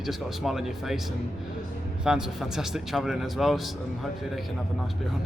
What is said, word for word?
You just got a smile on your face, and fans were fantastic travelling as well, and hopefully they can have a nice beer on.